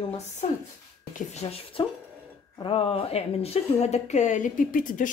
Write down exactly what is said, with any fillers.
اليوم الصلت كيف جا شفتوا رائع من جد. وهذاك لي بيبيت دو